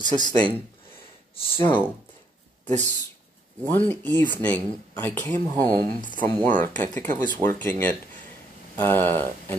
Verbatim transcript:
Sustain. So, this one evening, I came home from work. I think I was working at uh, an